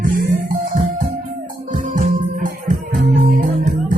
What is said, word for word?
(no speech)